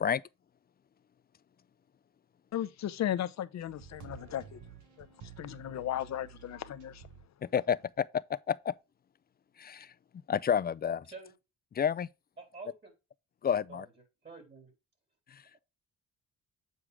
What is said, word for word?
Frank? I was just saying that's like the understatement of the decade. Things are going to be a wild ride for the next ten years. I try my best. Jeremy? Go ahead, Mark.